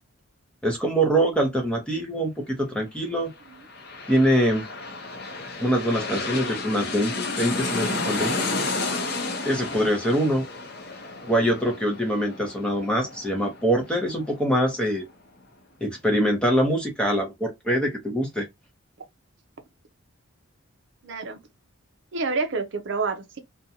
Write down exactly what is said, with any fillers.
Es como rock alternativo, un poquito tranquilo. Tiene unas buenas canciones, yo creo unas veinte, veinte si no recuerdo mal. Ese podría ser uno. O hay otro que últimamente ha sonado más, que se llama Porter. Es un poco más eh, experimentar la música, a la mejor puede que te guste. Claro. Y habría creo que probar, sí.